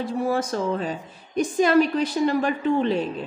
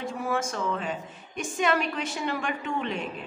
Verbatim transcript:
मजमुआ सौ है। इससे हम इक्वेशन नंबर टू लेंगे।